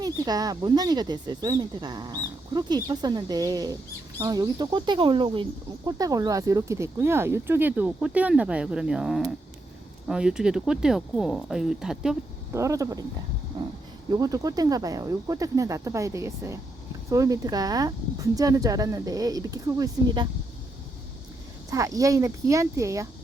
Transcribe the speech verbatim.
소울민트가 못난이가 됐어요. 소울민트가 그렇게 이뻤었는데 어, 여기 또 꽃대가 올라오고 꽃대가 올라와서 이렇게 됐고요. 이쪽에도 꽃대였나봐요. 그러면 어, 이쪽에도 꽃대였고 어, 이거 다 떼어, 떨어져 버린다. 어, 요것도 꽃대인가봐요. 이거 꽃대 그냥 놔둬봐야 되겠어요. 소울민트가 분재하는 줄 알았는데 이렇게 크고 있습니다. 자, 이 아이는 비안트예요.